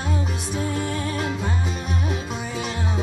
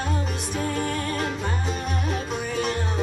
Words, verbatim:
I'll stand my ground.